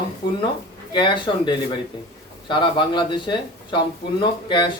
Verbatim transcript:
সম্পূর্ণ cash on ডেলিভারিতে, সারা বাংলাদেশে সম্পূর্ণ ক্যাশ